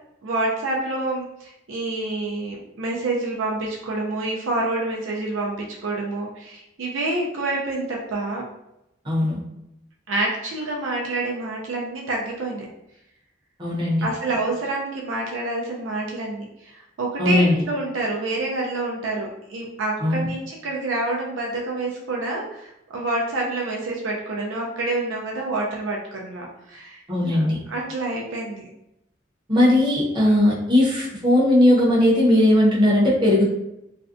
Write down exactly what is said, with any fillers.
వాట్సాప్‌లో ఈ మెసేజ్‌లు పంపించుకోవడము, ఈ ఫార్వర్డ్ మెసేజ్‌లు పంపించుకోవడము, ఇవే ఎక్కువైపోయింది తప్ప అవును. యాక్చువల్‌గా మాట్లాడే మాటలన్నీ తగ్గిపోయినాయి. అవునండి. అసలు అవసరానికి మాట్లాడాల్సిన మాటలన్నీ. ఒకటే అవునండి. ఇంట్లో ఉంటారు. వేరే గదిలో ఉంటారు. ఈ అక్కడి అవును. నుంచి ఇక్కడికి రావడం బద్ధకం వేసి కూడా వాట్సాప్‌లో మెసేజ్ పెట్టుకోవడం. "నువ్వు అక్కడే ఉన్నావు గదా! వాటర్ పట్టుకొని రా." ఆహ్, అవునండి. అట్లా అయిపోయింది. మరి ఆహ్, ఈ ఫ్ ఫోను వినియోగం అనేది మీరేమంటున్నారంటే పెరుగు